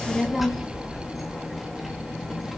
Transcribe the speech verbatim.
De verdad.